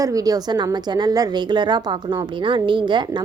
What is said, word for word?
வீடியோஸை நம்ம சேனலில் ரெகுலராக பார்க்கணும் அப்படின்னா நீங்கள் நம்ம